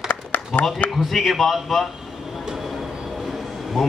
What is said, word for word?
बहुत ही खुशी के बात बा